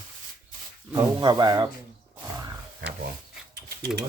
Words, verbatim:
เขาเข้าไปครับครับผมอยู่